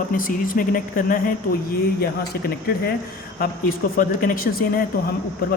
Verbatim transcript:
आपने सीरीज़ में कनेक्ट करना है तो ये यहाँ से कनेक्टेड है। अब इसको फर्दर कनेक्शन देना है तो हम ऊपर